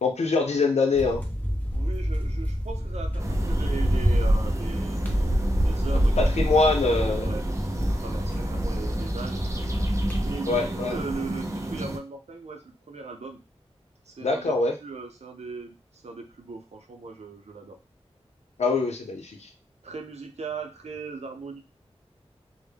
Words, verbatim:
Dans plusieurs dizaines d'années. Hein. Oui, je, je, je pense que ça va faire des, des, des, des, des heures de patrimoine. Euh... Ouais, ouais, ouais. Le, le, le Thriller One More Time, ouais, c'est le premier album. D'accord, ouais. C'est un, un des plus beaux, franchement, moi je, je l'adore. Ah oui, oui, c'est magnifique. Très musical, très harmonique.